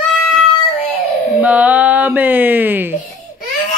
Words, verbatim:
Mommy.